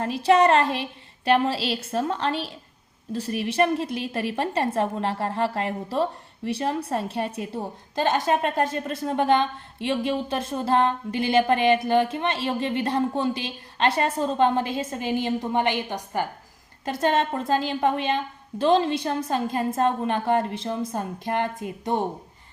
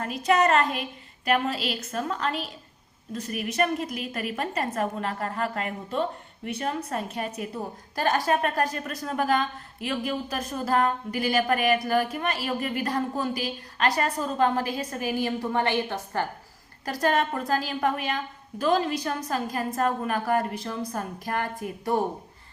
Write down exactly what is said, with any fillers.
आणि चार आहे, त्यामुळे एक सम आणि दुसरी विषम घेतली तरी पण त्यांचा गुणाकार हा काय होतो, विषम संख्याच येतो। तर अशा प्रकारचे प्रश्न बघा, योग्य उत्तर शोधा, दिलेल्या पर्यायातलं किंवा योग्य विधान कोणते, अशा स्वरूपामध्ये हे सगळे नियम तुम्हाला येत असतात। तर चला पुढचा नियम पाहूया। दोन विषम संख्यांचा गुणाकार विषम संख्याच येतो।